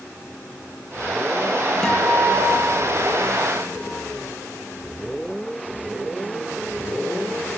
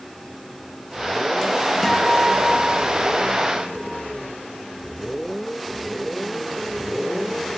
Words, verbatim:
(no speech)